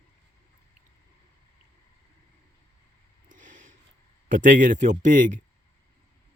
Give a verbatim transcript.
But they get to feel big